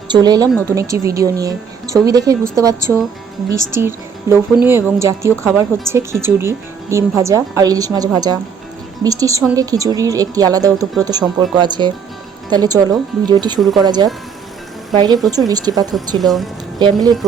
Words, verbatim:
চলে এলাম নতুন একটি ভিডিও নিয়ে। ছবি দেখে বুঝতে পারছো বৃষ্টির লোভনীয় এবং জাতীয় খাবার হচ্ছে খিচুড়ি, ডিম ভাজা আর ইলিশ মাছ ভাজা। বৃষ্টির সঙ্গে খিচুড়ির একটি আলাদা ওতপ্রোত সম্পর্ক আছে। তাহলে চলো ভিডিওটি শুরু করা যাক। বাইরে প্রচুর বৃষ্টিপাত হচ্ছিল। ড্যামের